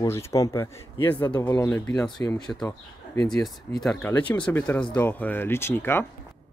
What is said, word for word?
włożyć pompę, jest zadowolony, bilansuje mu się to, więc jest gitarka. Lecimy sobie teraz do licznika.